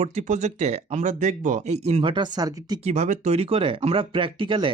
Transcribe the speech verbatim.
পরবর্তী প্রজেক্টে আমরা দেখব এই ইনভার্টার সার্কিটটি কিভাবে তৈরি করে আমরা প্র্যাকটিক্যালে